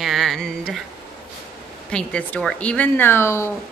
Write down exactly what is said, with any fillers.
and paint this door, even though